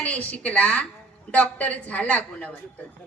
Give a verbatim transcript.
शिकला डॉक्टर झाला गुणवंत।